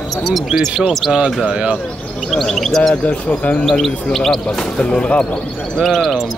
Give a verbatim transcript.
بشوك هذايا. هذايا دار شوك، هما اللي في الغابة، سكروا الغابة.